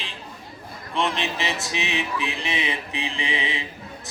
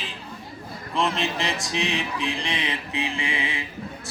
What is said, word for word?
কমিতেছি তিলে তিলে